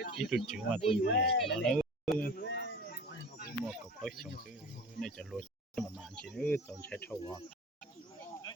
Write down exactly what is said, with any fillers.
Ý tôi chịu mà tôi vui này nó nói mua cọc khói xong thứ này chả lôi mà màn chỉ nữa tàu chạy thâu à